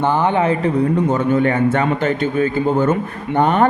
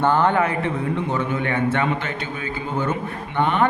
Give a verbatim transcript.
നാലായിട്ട് വീണ്ടും കുറഞ്ഞു അല്ലേ. അഞ്ചാമത്തായിട്ട് ഉപയോഗിക്കുമ്പോൾ വെറും നാല്